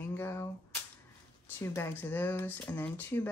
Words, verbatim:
mango, two bags of those, and then two